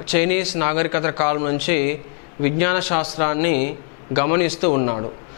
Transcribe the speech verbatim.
Chinese నాగరికత కాలం నుంచి విజ్ఞాన శాస్త్రాన్ని గమనిస్తూ ఉన్నాడు.